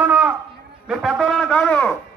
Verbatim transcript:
మీ పెద్దలను కాదు